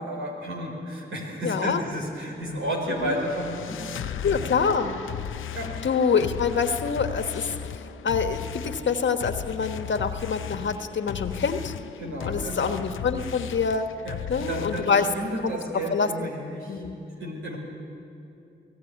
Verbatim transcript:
Ja. Dieses diesen Ort hier weiter? Ja, klar. Ja. Du, ich meine, weißt du, es ist äh, es gibt nix Besseres, als wenn man dann auch jemanden hat, den man schon kennt und Genau, es ist auch noch 'ne ja. Freundin von dir, Ja, ne, dann und du weißt, du verschwindet kannst das dich drauf irgendwo verlassen. in mich. Ich bin im